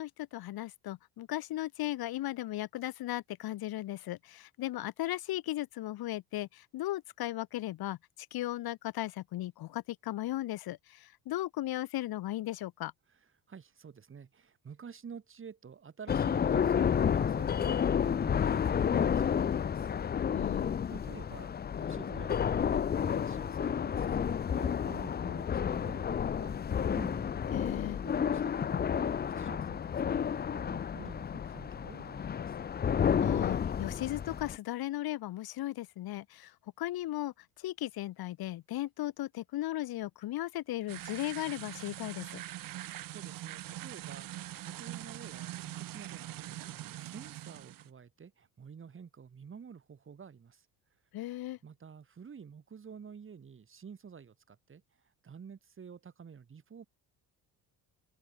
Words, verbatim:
の人と話すと昔の知恵が今でも役立つなって感じるんです。でも新しい技術も増えてどう使い分ければ地球温暖化対策に効果的か迷うんです。どう組み合わせるのがいいんでしょうか？はい、そうですね。昔の知恵と新しい技術を組み合わせると環境に適応できます。例えば、都市伝えから新しい生活スタイルやテクノロジーの導入ができますね。へえ。こうした工夫で日常生活により良い環境を守れます。ああ、よしずとかすだれの例は面白いですね。他にも地域全体で伝統とテクノロジーを組み合わせている事例があれば知りたいです。そうですね。例えば、里山や福島県などでセンサーを加えて森の変化を見守る方法があります。へえ。また、古い木造の家に新素材を使って断熱性を高めるリフォーム